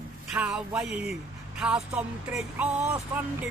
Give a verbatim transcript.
ทาไว้ทาสมเตรงอสัน